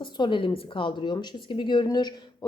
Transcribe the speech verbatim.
sol elimizi kaldırıyormuşuz gibi görünür.